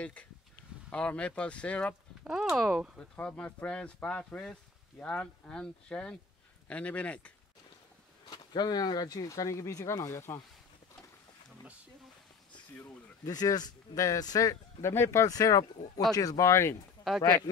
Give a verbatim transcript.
Make our maple syrup. Oh. With all my friends, Patrice, Jan, and Shane, and Ibinek. This is the the maple syrup which okay. is boiling. Okay. Right